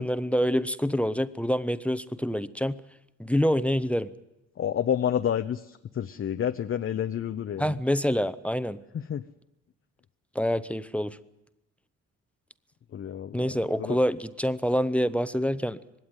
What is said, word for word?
Yakınlarında öyle bir scooter olacak. Buradan metro scooterla gideceğim. Güle oynaya giderim. O abonmana dair bir scooter şeyi. Gerçekten eğlenceli olur Heh, yani. mesela aynen. Bayağı keyifli olur. Olur ya vallahi. Neyse Ben okula gideceğim falan diye bahsederken